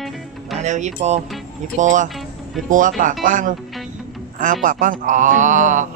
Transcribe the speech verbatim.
มาเร็วฮิปโปฮิปโปอ่ะฮิปโปอ่ะปากกว้างเลยอ่าปากกว้างอ๋อ